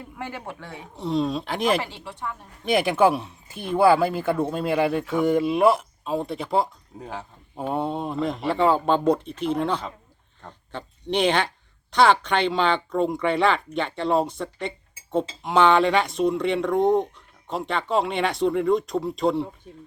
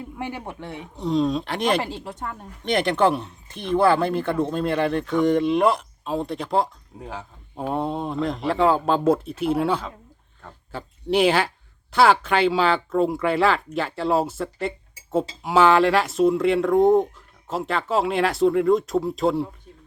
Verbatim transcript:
ไม่ได้บดเลยอืมอันนี้เป็นอีกรสชาติหนึ่งเนี่ยจังกล้องที่ว่าไม่มีกระดูกไม่มีอะไรเลยคือเลาะเอาแต่เฉพาะเนื้อครับอ๋อเนื้อแล้วก็มาบดอีกทีนึงเนาะครับครับครับนี่ฮะถ้าใครมากรงไกรลาดอยากจะลองสเต็กกบมาเลยนะศูนย์เรียนรู้ของจากกล้องนี่นะศูนย์เรียนรู้ชุมชน